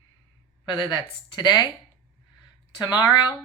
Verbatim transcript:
Whether that's today, tomorrow,